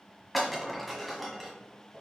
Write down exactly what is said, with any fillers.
(no speech)